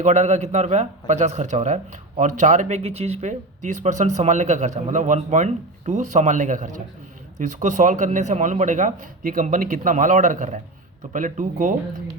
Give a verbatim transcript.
एक ऑर्डर का कितना रुपया पचास खर्चा हो रहा है और चार रुपये की चीज़ पे तीस परसेंट संभालने का खर्चा मतलब वन पॉइंट टू संभालने का खर्चा। तो इसको सॉल्व करने से मालूम पड़ेगा कि कंपनी कितना माल ऑर्डर कर रहा है। तो पहले टू को